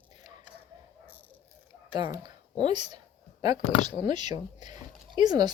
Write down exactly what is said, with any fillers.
Так, ось так вийшло. Ну що, і з